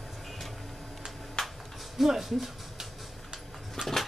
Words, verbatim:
Meistens.